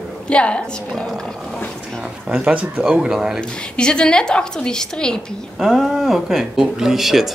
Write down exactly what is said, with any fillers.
Ja, dat is wow. ook. Ja. Waar zitten de ogen dan eigenlijk? Die zitten net achter die streep hier. Ah, oké. Okay. Holy shit.